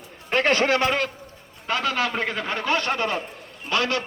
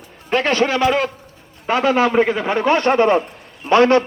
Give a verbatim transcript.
দেখে শুনে মারুক, দাদা নাম রেখেছে ফারুক, অসাধারণ।